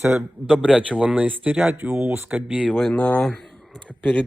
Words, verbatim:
Це добряче вони істерять у Скабєєвої на перед